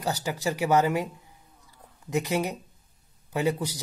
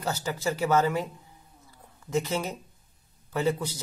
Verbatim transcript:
Structure के बारे में देखेंगे। पहले कुछ